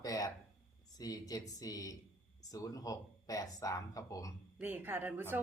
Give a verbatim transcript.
แปด สี่ เจ็ด สี่ ศูนย์ หก แปด สามครับผมนี่ค่ะท่านผู้ชม